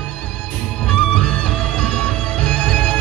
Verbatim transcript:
(no speech)